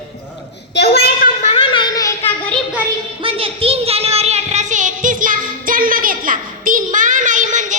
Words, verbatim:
तेव्हा एका महान आईने एका गरीब घरी म्हणजे तीन जानेवारी अठराशे एकतीस ला जन्म घेतला. तीन महान आई म्हणजे